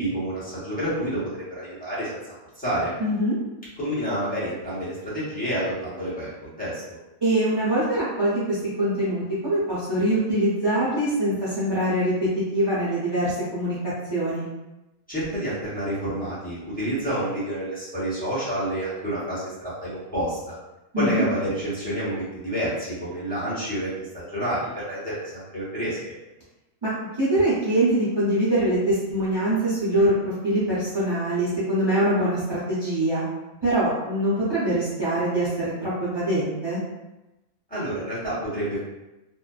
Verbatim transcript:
Come un assaggio gratuito potrebbero aiutare senza forzare. Mh-mh. Combina magari entrambe le strategie adattandole poi al contesto. E una volta raccolti questi contenuti, come posso riutilizzarli senza sembrare ripetitiva nelle diverse comunicazioni? Cerca di alternare i formati, utilizza un video nelle storie social e anche una frase estratta in un post. Collega Mh-mh. poi le recensioni a momenti diversi, come lanci o eventi stagionali, per renderle sempre più fresche. Ma chiedere ai clienti di condividere le testimonianze sui loro profili personali, secondo me è una buona strategia, però non potrebbe rischiare di essere troppo invadente? Allora, in realtà potrebbe